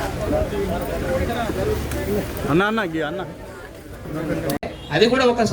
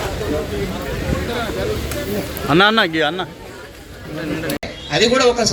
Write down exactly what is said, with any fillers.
అన్న అన్న అన్న అది కూడా ఒక